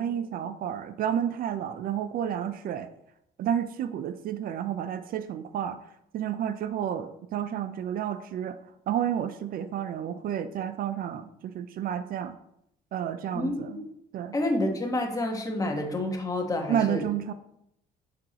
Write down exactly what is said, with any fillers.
焖一小会儿，不要焖太老，然后过凉水，但是去骨的鸡腿，然后把它切成块儿，切成块儿之后浇上这个料汁，然后因为我是北方人，我会再放上就是芝麻酱，呃，这样子，嗯，对，哎，那你的芝麻酱是买的中超的还买的中是？超。